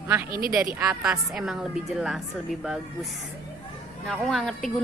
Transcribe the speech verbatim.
Nah ini dari atas emang lebih jelas, lebih bagus. Nah aku nggak ngerti gunung